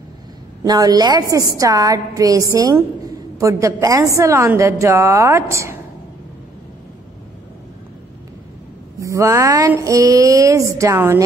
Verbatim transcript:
Now let's start tracing. Put the pencil on the dot. One is down